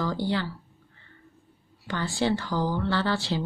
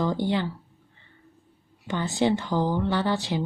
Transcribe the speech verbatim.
一样，把线头拉到前面。